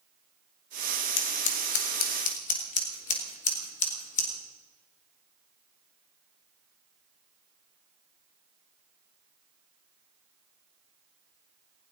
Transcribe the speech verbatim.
(no speech)